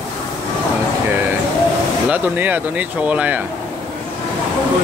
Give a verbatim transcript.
โอเคแล้วตัวนี้อ่ะตัวนี้โชว์อะไรอ่ะ